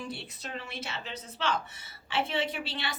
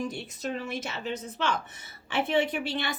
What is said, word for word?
externally to others as well. I feel like you're being asked